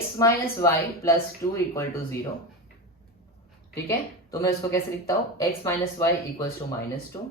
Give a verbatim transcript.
x minus Y plus two equal to zero. ठीक है, तो मैं इसको कैसे लिखता हूं, x minus Y equals to minus two.